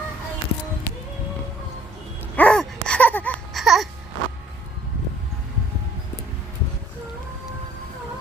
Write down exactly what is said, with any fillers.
(no speech)